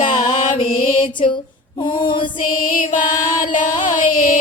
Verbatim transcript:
બતાવે છું હું શિવાલયે